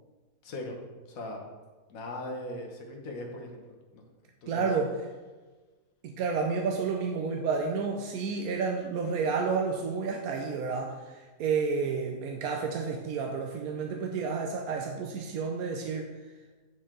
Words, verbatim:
Cero. O sea, nada de cero interés, por ejemplo. ¿No? Entonces, Claro, y claro, a mí me pasó lo mismo con mis padrinos, sí eran los regalos a lo sumo y hasta ahí, ¿verdad? Eh, en cada fecha festiva, pero finalmente pues llegas a esa, a esa posición de decir,